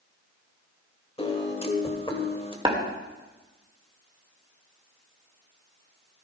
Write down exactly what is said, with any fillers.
(no speech)